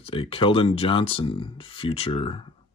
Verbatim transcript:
It's a Keldon Johnson future